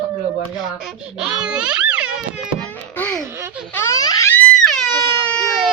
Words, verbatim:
Paglaban ka ako.